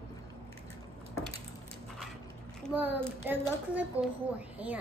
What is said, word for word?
Well, it looks like a whole hand.